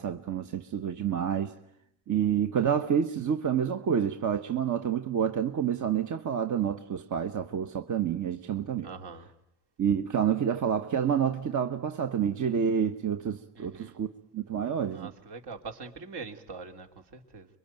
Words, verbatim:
sabe? Como ela sempre estudou demais. E quando ela fez SISU foi a mesma coisa. Tipo, ela tinha uma nota muito boa. Até no começo ela nem tinha falado da nota pros pais. Ela falou só pra mim. A gente tinha muito amigo. Aham. E porque ela não queria falar, porque era uma nota que dava pra passar também. Direito e outros, outros cursos muito maiores, né? Nossa, que legal. Passou em primeiro em história, né? Com certeza.